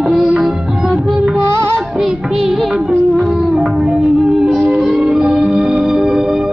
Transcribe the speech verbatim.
अब मौत की दुआएं